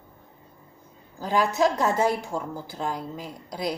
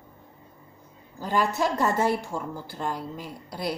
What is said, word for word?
რათა გადაიფორმოთ რაიმე